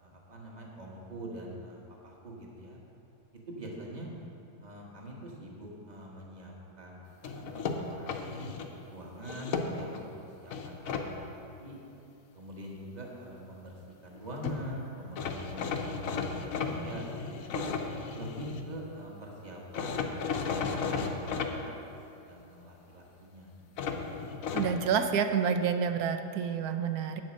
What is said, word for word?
apa namanya, omku dan, eee, papaku gitu ya, itu biasanya, eee, kami tuh sibuk, eee, menyiapkan, ruangan, mempersiapkan lagi, kemudian juga, eee, membersihkan ruangan, kemudian lebih ke, eee, persiapan dan laki-lakinya. Udah jelas ya pembagiannya berarti. Wah, menarik.